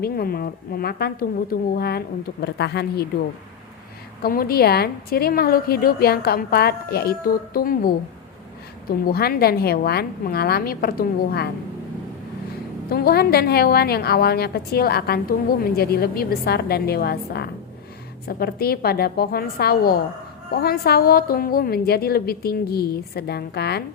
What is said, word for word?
mem- memakan tumbuh-tumbuhan untuk bertahan hidup. Kemudian ciri makhluk hidup yang keempat yaitu tumbuh. Tumbuhan dan hewan mengalami pertumbuhan. Tumbuhan dan hewan yang awalnya kecil akan tumbuh menjadi lebih besar dan dewasa. Seperti pada pohon sawo. Pohon sawo tumbuh menjadi lebih tinggi, sedangkan